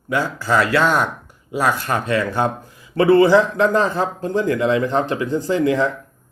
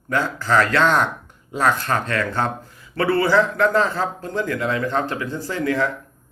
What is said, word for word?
นะหายากราคาแพงครับมาดูฮะด้านหน้าครับเพื่อนๆเห็นอะไรไหมครับจะเป็นเส้นๆนี้ฮะ